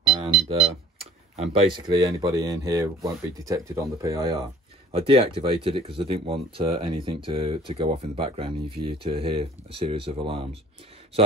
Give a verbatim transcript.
and uh, and basically anybody in here won't be detected on the P I R. I deactivated it because I didn't want uh, anything to, to go off in the background and for you to hear a series of alarms.